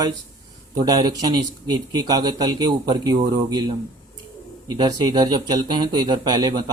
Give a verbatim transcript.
तो डायरेक्शन इसकी कागज तल के ऊपर की ओर होगी। इधर से इधर जब चलते हैं तो इधर पहले बता